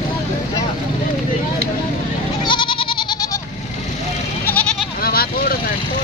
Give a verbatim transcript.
थोड़ा